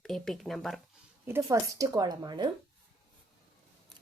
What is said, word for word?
Epic number. ഇത് first കോളമാണ്.